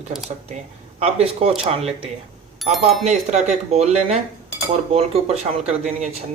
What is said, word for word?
कर सकते हैं। अब इसको छान लेते हैं। अब आपने इस तरह का एक बोल लेना है और बोल के ऊपर शामिल कर देनी है छन्नी।